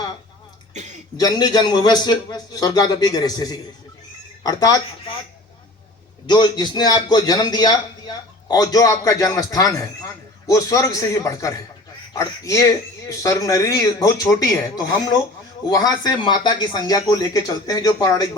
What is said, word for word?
जन्नी जन्मवश्य स्वर्गादपि गरिष्यसि, अर्थात जो जिसने आपको जन्म दिया और जो आपका जन्म स्थान है वो स्वर्ग से ही बढ़कर है। और ये स्वर्ग नगरी बहुत छोटी है, तो हम लोग वहां से माता की संज्ञा को लेके चलते हैं जो पौराणिक